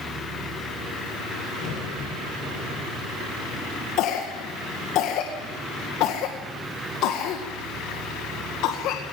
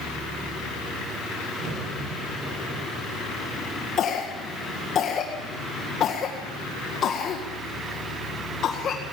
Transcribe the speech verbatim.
(no speech)